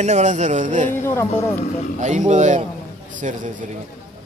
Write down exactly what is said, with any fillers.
என்ன விலை சார் வருது? இது ஒரு ஐம்பது ரூபா வரும் சார். ஐம்பதாயிரம். சரி சரி சரிங்க.